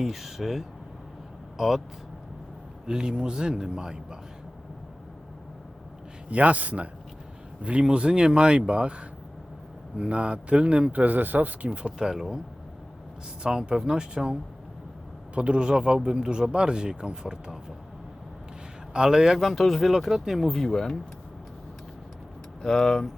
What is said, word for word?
mniejszy od limuzyny Maybach. Jasne, w limuzynie Maybach na tylnym prezesowskim fotelu z całą pewnością podróżowałbym dużo bardziej komfortowo. Ale jak Wam to już wielokrotnie mówiłem,